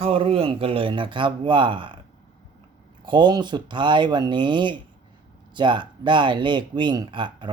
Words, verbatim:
เข้าเรื่องกันเลยนะครับว่าโค้งสุดท้ายวันนี้จะได้เลขวิ่งอะไร